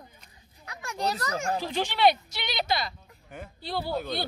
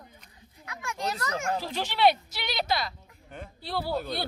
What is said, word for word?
아빠 내 몸을 조, 조심해 찔리겠다. 에? 이거 뭐 아이고, 이거